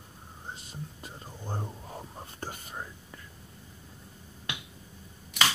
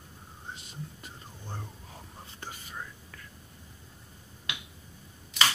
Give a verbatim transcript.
Listen to the low hum of the fridge.